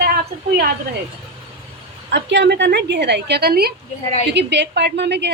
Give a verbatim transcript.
आप सबको याद रहेगा। अब क्या हमें करना है, गहराई। क्या करनी है, गहराई, क्योंकि बैक पार्ट में हमें